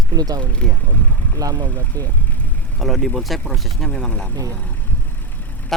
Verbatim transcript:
sepuluh tahun. Iya. Lama berarti ya. Kalau di bonsai prosesnya memang lama. Iya.